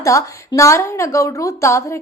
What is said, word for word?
ನಾರಾಯಣಗೌಡರು ತಾವರೆ